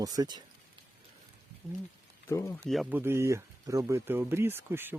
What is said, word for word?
То я буду її робити обрізку, щоб